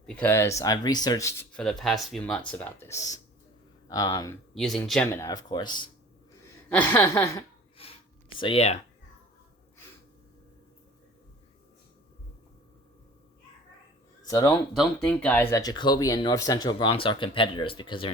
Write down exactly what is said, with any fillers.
because I've researched for the past few months about this. Um, using Gemini, of course. So, yeah. So don't don't think, guys, that Jacoby and North Central Bronx are competitors, because they're